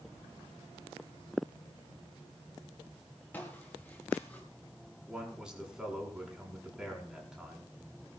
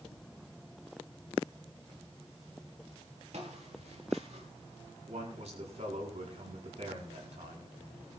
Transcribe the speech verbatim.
One was the fellow who had come with the Baron that time.